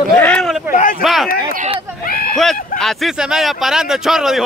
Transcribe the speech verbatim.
Va. Pues así se me vaya parando chorro, dijo.